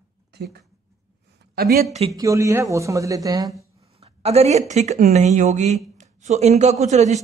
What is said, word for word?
Thick. अब ये thick क्यों ली है वो समझ लेते हैं। अगर ये थिक नहीं होगी सो इनका कुछ रजिस्टर